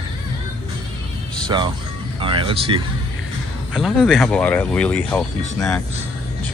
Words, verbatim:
So, all right, let's see. I love that they have a lot of really healthy snacks.